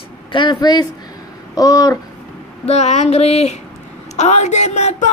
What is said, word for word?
kind of face, or the angry ultimate